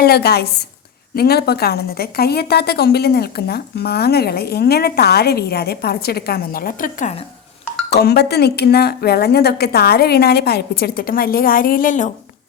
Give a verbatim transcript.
Hello guys, നിങ്ങളിപ്പോൾ കാണുന്നത് കയ്യെത്താത്ത കൊമ്പിൽ നിൽക്കുന്ന മാങ്ങകളെ എങ്ങനെ താഴെ വീഴാതെ പറിച്ചെടുക്കാമെന്നുള്ള ട്രിക്കാണ്. കൊമ്പത്ത് നിൽക്കുന്ന വിളഞ്ഞതൊക്കെ താഴെ വീണാൽ പഴുപ്പിച്ചെടുത്തിട്ടും വലിയ കാര്യമില്ലല്ലോ.